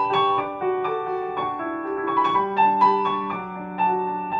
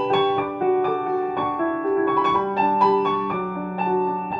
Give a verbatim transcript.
(no speech)